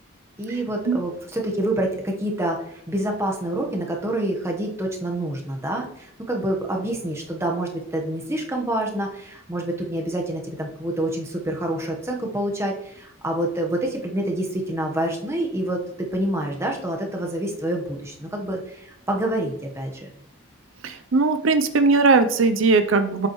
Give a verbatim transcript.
И вот все-таки выбрать какие-то безопасные уроки, на которые ходить точно нужно, да. Ну, как бы объяснить, что да, может быть, это не слишком важно, может быть, тут не обязательно тебе там какую-то очень супер хорошую оценку получать, а вот, э, вот эти предметы действительно важны, и вот ты понимаешь, да, что от этого зависит твое будущее. Ну, как бы поговорить, опять же. Ну, в принципе, мне нравится идея как бы